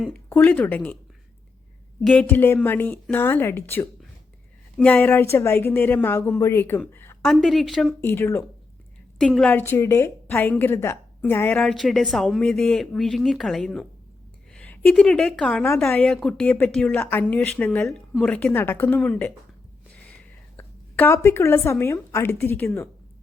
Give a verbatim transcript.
കുളി തുടങ്ങി. ഗേറ്റിലെ മണി നാലടിച്ചു. ഞായറാഴ്ച വൈകുന്നേരമാകുമ്പോഴേക്കും അന്തരീക്ഷം ഇരുളും. തിങ്കളാഴ്ചയുടെ ഭയങ്കരത ഞായറാഴ്ചയുടെ സൗമ്യതയെ വിഴുങ്ങിക്കളയുന്നു. ഇതിനിടെ കാണാതായ കുട്ടിയെപ്പറ്റിയുള്ള അന്വേഷണങ്ങൾ മുറയ്ക്ക് നടക്കുന്നുമുണ്ട്. കാപ്പിക്കുള്ള സമയം അടുത്തിരിക്കുന്നു.